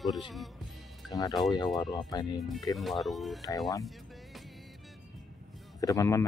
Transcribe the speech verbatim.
libur di sini. Saya nggak tahu ya warung apa ini, mungkin warung Taiwan. Oke teman-teman.